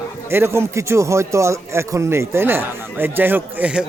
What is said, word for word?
এরকম কিছু হয়তো এখন নেই, তাই না? যাই হোক,